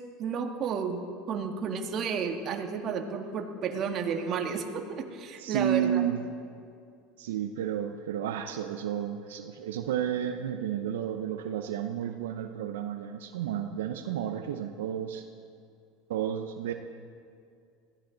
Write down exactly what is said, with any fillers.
loco con, con esto de hacerse pasar por, por personas y animales, la verdad. Sí, sí, pero, pero ah, eso, eso, eso, eso fue, en mi opinión, de lo, de lo que lo hacía muy bueno el programa. Ya no es como, ya no es como ahora que son todos, todos